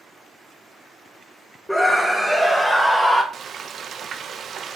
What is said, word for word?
(no speech)